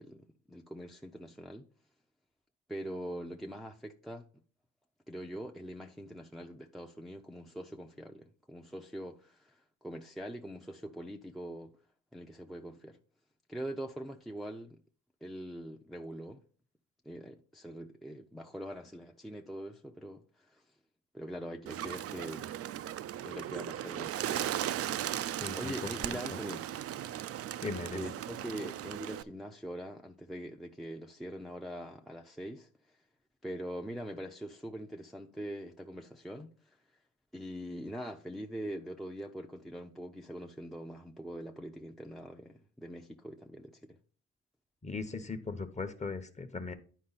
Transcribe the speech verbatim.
el- del comercio internacional, pero lo que más afecta, creo yo, es la imagen internacional de Estados Unidos como un socio confiable, como un socio comercial y como un socio político en el que se puede confiar. Creo de todas formas que igual él reguló, eh, se re- eh, bajó los aranceles a China y todo eso, pero, pero claro, hay, que hay que ver qué, qué es lo que va a pasar con eso. Sí, sí, Oye, por mi- mira, supuesto. Anthony, Dime, eh, dime. tengo que, tengo que ir al gimnasio ahora, antes de, de que lo cierren ahora a las seis. Pero mira, me pareció súper interesante esta conversación. Y, y nada, feliz de, de otro día poder continuar un poco, quizá conociendo más un poco de la política interna de, de México y también de Chile. Y sí, sí, por supuesto, este, también.